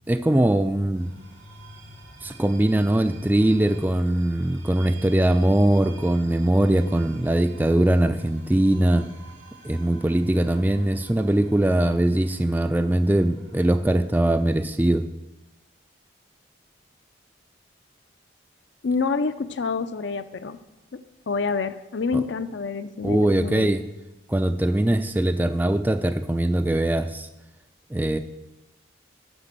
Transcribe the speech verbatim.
Es como un- se combina, ¿no? El thriller con, con una historia de amor, con memoria, con la dictadura en Argentina. Es muy política también. Es una película bellísima, realmente el Oscar estaba merecido. No había escuchado sobre ella, pero lo voy a ver. A mí me Oh, encanta ver el cine de uy, ok. terror. Cuando termines El Eternauta, te recomiendo que veas. eh,